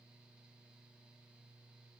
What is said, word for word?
(no speech)